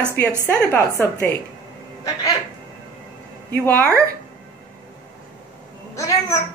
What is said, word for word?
must be upset about something. You are?